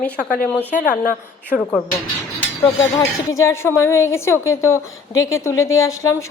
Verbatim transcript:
আমি সকালে মুছে রান্না শুরু করব। প্রজ্ঞার ভাত ছিটি যাওয়ার সময় হয়ে গেছে, ওকে তো ডেকে তুলে দিয়ে আসলাম।